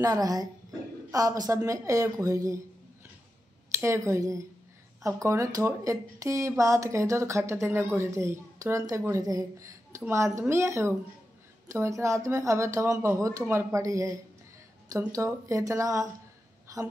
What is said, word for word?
ना रहे आप सब में एक होइए एक होइए। अब कौन थोड़ इतनी बात कह दो तो खट्टे देने गुड़ दे तुरंत गुड़ दे। तुम आदमी है हो तुम इतना आदमी अब तो हम बहुत उम्र पड़ी है तुम तो इतना